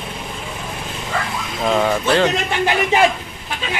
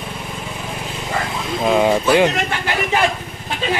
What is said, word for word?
Uh, ayun.